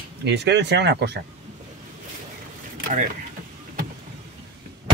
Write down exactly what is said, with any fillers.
Y os quiero enseñar una cosa. A ver.